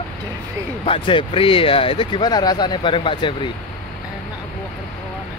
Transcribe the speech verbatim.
Jeffrey. Pak Jeffrey ya, itu gimana rasanya bareng Pak Jeffrey? Enak, buah kertoan.